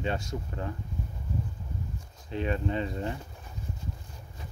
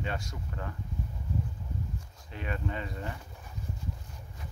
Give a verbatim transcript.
deasupra, să ierneze.